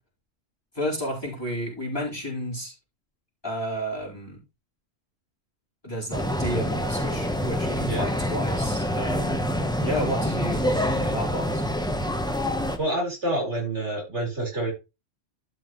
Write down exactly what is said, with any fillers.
First, I think we we mentioned um, there's that Dia mix which which I played yeah. twice. Um, yeah, what did you what did you think about that? Well, at the start when uh, when first going